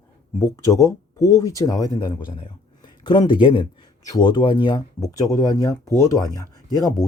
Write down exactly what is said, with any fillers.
목적어, 보어 위치에 나와야 된다는 거잖아요. 그런데 얘는 주어도 아니야, 목적어도 아니야, 보어도 아니야. 얘가 뭐